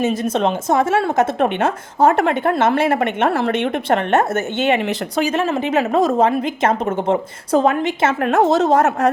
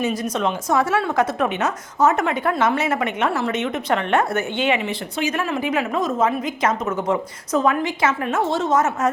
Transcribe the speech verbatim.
Engine சொல்லுவாங்க. So அதெல்லாம் நம்ம கற்றுக்கிட்டோம் அப்படின்னா ஆட்டோமேட்டிக்காக நம்மளே என்ன பண்ணிக்கலாம், நம்மளோட யூடியூப் சேனலில் ஏ அனிமேஷன். ஸோ இதெல்லாம் நம்ம டீமில் என்ன ஒரு ஒன் வீக் கேம்ப் கொடுக்க போகிறோம். ஸோ ஒன் வீக் கேம்ப்னா ஒரு வாரம்